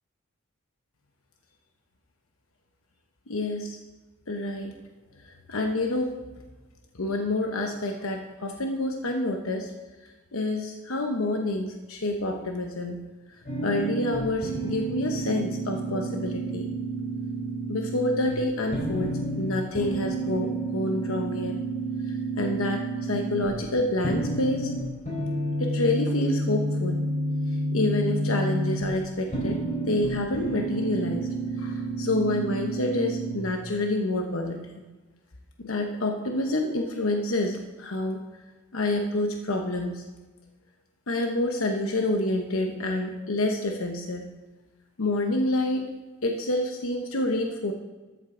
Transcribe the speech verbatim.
Yes, right. And you know, one more aspect that often goes unnoticed is how mornings shape optimism. Early hours give me a sense of possibility. Before the day unfolds, nothing has go- gone wrong yet. And that psychological blank space, it really feels hopeful. Even if challenges are expected, they haven't materialized. So my mindset is naturally more positive. That optimism influences how I approach problems. I am more solution oriented and less defensive. Morning light itself seems to reinforce